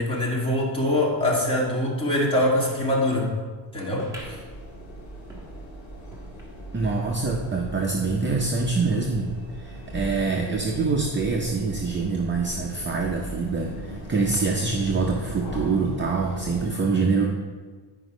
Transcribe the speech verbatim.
E quando ele voltou a ser adulto, ele tava com essa queimadura, entendeu? Nossa, parece bem interessante mesmo. É, eu sempre gostei, assim, desse gênero mais sci-fi da vida. Cresci assistindo De Volta pro Futuro e tal. Sempre foi um gênero